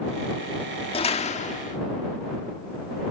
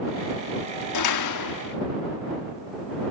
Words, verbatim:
(no speech)